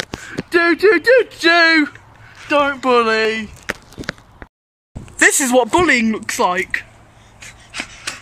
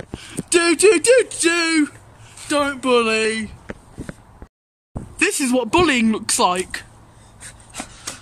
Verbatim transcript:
Do, do, do, do! Don't bully! This is what bullying looks like.